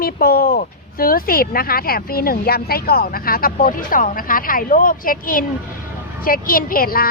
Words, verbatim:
มีโปรซื้อสิบนะคะแถมฟรีหนึ่งยำไส้กรอกนะคะกับโปรที่สองนะคะถ่ายรูปเช็คอินเช็คอินเพจร้าน